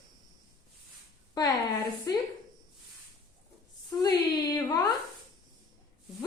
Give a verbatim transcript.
персик, слива,